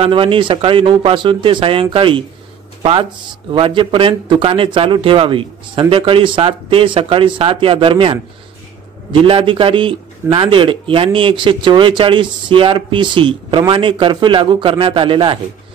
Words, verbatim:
बांधवांनी सकाळी नऊ पासून ते सायंकाळी पाच वाजेपर्यंत दुकाने चालू ठेवावी। संध्याकाळी सात ते सकाळी सात या दरम्यान जिल्हाधिकारी नांदेड यांनी एकशे चव्वेचाळीस सी आर पी सी प्रमाणे कर्फ्यू लागू करण्यात आलेला आहे।